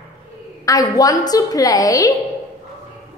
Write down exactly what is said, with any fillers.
I want to play